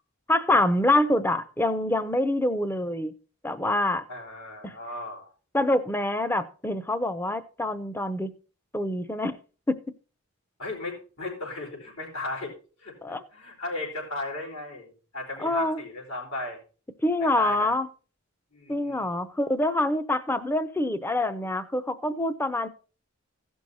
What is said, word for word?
ภาคสามล่าสุดอะยังยังไม่ได้ดูเลยแบบว่าอ่าสนุกแม้แบบเห็นเขาบอกว่าจอห์นจอห์นวิกตุยใช่ไหม เฮ้ยไม่ไม่ตายไม่ตายพระเอกจะตายได้ไงอาจจะเอมีภาคสี่ด้วอยซ้ำไปจริงเหรอไม่ตายนะอืมจริงเหรออืมคือด้วยความที่ตักแบบเลื่อนฟีดอะไรแบบเนี้ยคือเขาก็พูดประมาณ